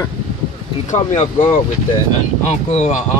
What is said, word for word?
You caught me off guard with that. And Uncle, uh,